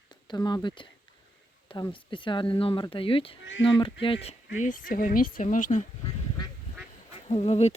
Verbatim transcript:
Тобто, мабуть, там спеціальний номер дають, номер п'ять, і з цього місця можна ловити